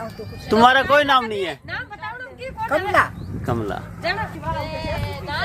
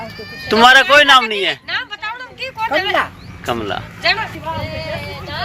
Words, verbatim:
तुम्हारा कोई नाम नहीं है? नाम बताओ। कमला। कमला।